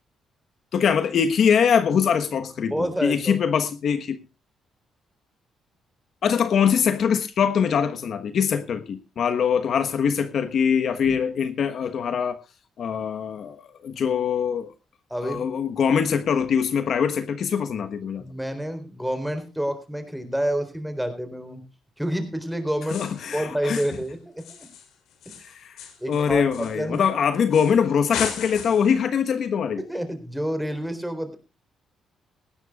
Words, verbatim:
तो क्या मतलब एक ही है या बहुत सारे स्टॉक्स खरीदने बहुत कि सारे एक ही स्टॉक। पे बस एक ही? अच्छा, तो कौन सी सेक्टर के स्टॉक तुम्हें ज्यादा पसंद आती है, किस सेक्टर की? मान लो तुम्हारा सर्विस सेक्टर की, या फिर इंटर तुम्हारा अ, जो अभी गवर्नमेंट सेक्टर होती है उसमें, प्राइवेट सेक्टर, किस पे पसंद आती है तुम्हें ज्यादा? मैंने गवर्नमेंट स्टॉक्स में खरीदा है, उसी में घाटे में हूँ, क्योंकि पिछले गवर्नमेंट बहुत टाइम हुए थे। एक अरे खास भाई, पर्सन मतलब आदमी गवर्नमेंट भरोसा करके लेता है, वही घाटे में चल रही है तुम्हारी? जो रेलवे स्टॉक होता